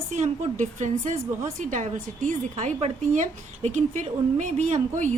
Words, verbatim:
सी हमको डिफरेंसेस, बहुत सी डाइवर्सिटीज़ दिखाई पड़ती हैं, लेकिन फिर उनमें भी हमको